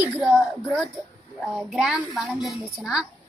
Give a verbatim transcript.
growth gram வளர்ந்துருந்துச்சுன்னா